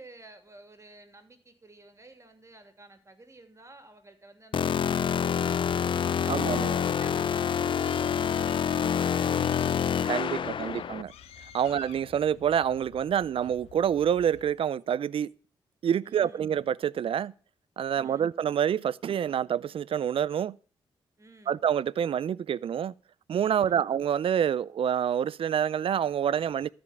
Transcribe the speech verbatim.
வ ஒரு நம்பிக்கைக்குரியவங்க, இல்ல வந்து அதுக்கான தகுதி இருந்தா அவங்கள்ட்ட வந்து அந்த ஆமாமா. கண்டிப்பா, கண்டிப்பாங்க. அவங்க நீங்க சொன்னது போல அவங்களுக்கு வந்து அந்த நம்ம கூட உறவுல இருக்கிறதுக்கு அவங்களுக்கு தகுதி இருக்கு ம். அப்படிங்கிற பட்சத்துல, அத ம். முதல் சொன்ன மாரி ஃபர்ஸ்ட்டு நான் தப்பு செஞ்சுட்டேன்னு உணரணும். ம். அடுத்து அவங்கள்ட்ட போய் மன்னிப்பு கேட்கணும். மூணாவதா ம். அவங்க வந்து ஒ ஒரு சில நேரங்கள்ல அவங்க உடனே மன்னி